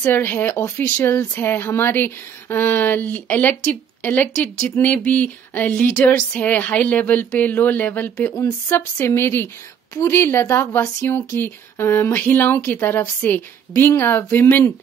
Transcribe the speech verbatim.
sir है, officials है, हमारे इलेक्टिव इलेक्टेड जितने भी लीडर्स है, हाई लेवल पे, लो लेवल पे, उन सब से मेरी पूरी लद्दाख वासियों की महिलाओं की तरफ से, बीइंग अ विमेन